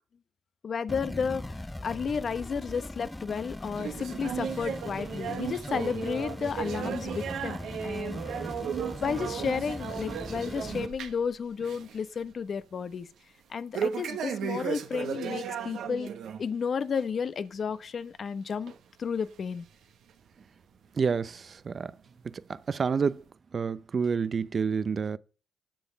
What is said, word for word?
Whether the early risers just slept well or simply suffered quietly, we just celebrate the alarms with them, and while just sharing like while just shaming those who don't listen to their bodies. And I guess this moral framing makes people ignore the real exhaustion and jump through the pain. Yes, uh, it's, uh, it's another uh, cruel detail in the